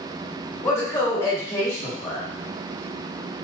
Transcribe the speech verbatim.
What's a co-educational club?